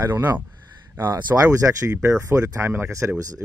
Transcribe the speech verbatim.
I don't know. Uh, so I was actually barefoot at the time, and like I said, it was